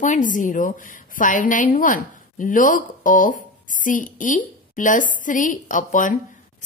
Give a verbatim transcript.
point zero five nine one. Log of C E plus three upon